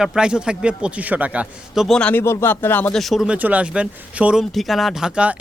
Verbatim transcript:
প্রাইসও থাকবে পঁচিশশো টাকা। তো বোন আমি বলবো আপনারা আমাদের শোরুমে চলে আসবেন। শোরুম ঠিকানা ঢাকা